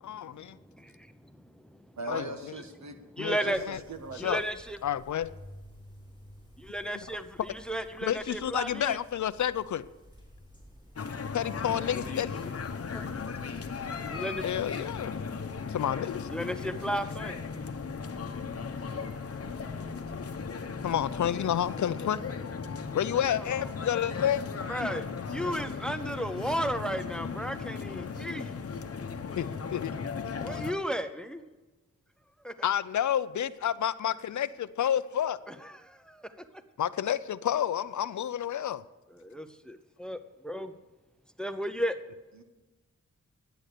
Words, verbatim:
Oh, man. Man, oh, yeah. shit, you let that, you let that shit. All right, boy. You let that shit. You let, you let Make that shit. As soon as I get back, I'm finna go sack real quick. Petty paw niggas steady. You let that Hell shit. yeah. To my niggas. You let that shit fly, son. Come on, Twink. You know how I'm coming, Twink. Where you at? Bro, you is under the water right now, bro. I can't even hear you. Where you at, nigga? I know, bitch. I, my my connection pole fuck. My connection pole. I'm I'm moving around. This shit fuck, bro. Steph, where you at?